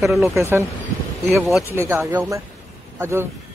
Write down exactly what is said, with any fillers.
करो लोकेशन। ये वॉच लेके आ गया हूँ मैं, जो